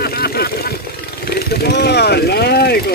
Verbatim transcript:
Come on.